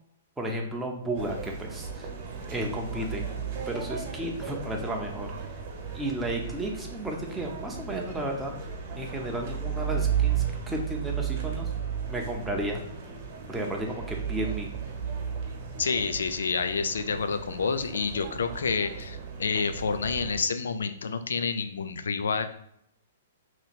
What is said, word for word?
Por ejemplo, Buga, que pues él compite, pero su skin me parece la mejor. Y la Eclipse me parece que más o menos, la verdad. En general, ninguna de las skins que tienen los iconos me compraría. Porque me parece como que bien mid. Sí, sí, sí, ahí estoy de acuerdo con vos y yo creo que eh, Fortnite en este momento no tiene ningún rival